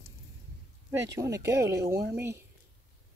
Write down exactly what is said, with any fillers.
Where do you want to go, little wormy?